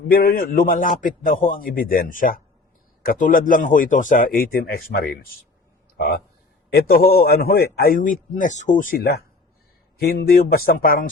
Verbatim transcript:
Lumalapit na ho ang ebidensya. Katulad lang ho ito sa eighteen ex-Marines. Ha? Ito ho, ano ho eh, eyewitness ho sila. Hindi yung bastang parang